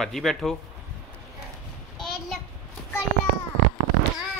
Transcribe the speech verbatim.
भजी बैठो